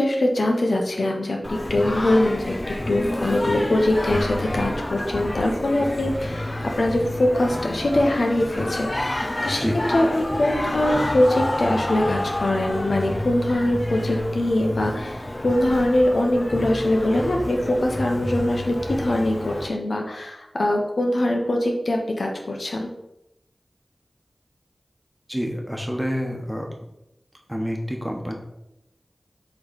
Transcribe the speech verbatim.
আসলে জানতে চাচ্ছিলাম যে আপনি একটু বললেন যে একটু একটু অনেকগুলো প্রজেক্টে একসাথে কাজ করছেন, তার ফলে আপনি আপনার যে ফোকাসটা সেটাই হারিয়ে ফেলছেন। তো সেক্ষেত্রে আপনি কোন ধরনের প্রজেক্টে আসলে কাজ করেন, মানে কোন ধরনের প্রজেক্ট নিয়ে বা কোন ধরনের অনেকগুলো আসলে বললেন না আপনি ফোকাস হারানোর জন্য আসলে কি ধরনের করছেন বা আহ, কোন ধরনের প্রজেক্টে আপনি কাজ করছেন? জি, আসলে আ আমি একটি কোম্পানি